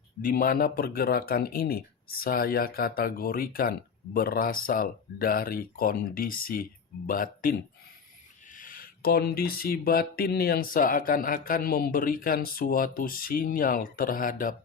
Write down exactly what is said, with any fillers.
di mana pergerakan ini saya kategorikan berasal dari kondisi batin. Kondisi batin yang seakan-akan memberikan suatu sinyal terhadap